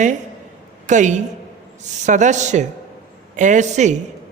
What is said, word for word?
कई सदस्य ऐसे